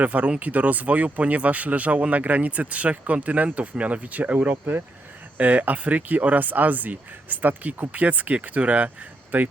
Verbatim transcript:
warunki do rozwoju, ponieważ leżało na granicy trzech kontynentów, mianowicie Europy, Afryki oraz Azji. Statki kupieckie, które tutaj